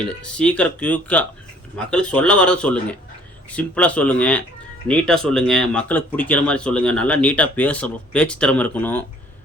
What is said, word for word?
சீக்கிரம் குயிக்காக மக்களுக்கு சொல்ல வரதை சொல்லுங்கள், சிம்பிளாக சொல்லுங்கள், நீட்டாக சொல்லுங்கள், மக்களுக்கு பிடிக்கிற மாதிரி சொல்லுங்கள், நல்லா நீட்டாக பேசணும், பேச்சு திறமை இருக்கணும்.